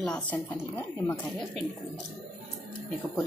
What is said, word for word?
Last and ఫైనల్గా నిమ్మకాయ పిండుకుంటాం. మీకు